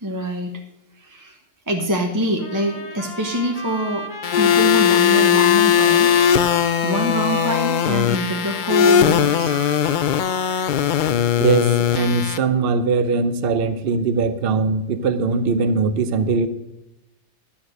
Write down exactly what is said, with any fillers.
Right. Exactly. Like, especially for people who download random files, one wrong file can mess up the whole project. Yes, and some malware runs silently in the background. People don't even notice until it